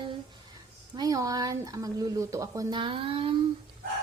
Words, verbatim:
Ngayon, magluluto ako ng